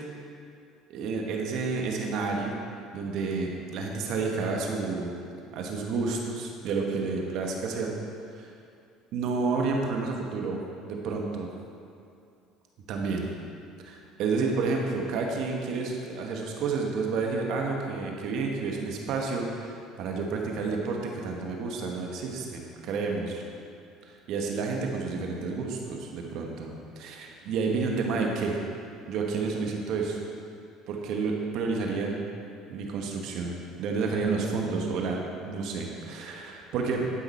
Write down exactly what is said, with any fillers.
en en ese escenario donde la gente está dedicada a su a sus gustos y a lo que le plazca hacer, no habrían problemas a futuro, de pronto, también. Es decir, por ejemplo, cada quien quiere s- hacer sus cosas, entonces va a decir, ah, no, que, que bien, que es un espacio para yo practicar el deporte que tanto me gusta, no existe, creémoslo. Y así la gente con sus diferentes gustos, de pronto. Y ahí viene el tema de qué. Yo a quién le solicito eso, porque lo- priorizarían mi construcción, de dónde sacarían los fondos o la, no sé. Porque